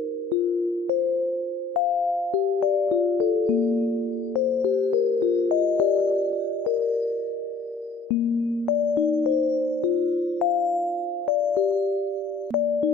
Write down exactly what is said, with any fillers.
(no speech)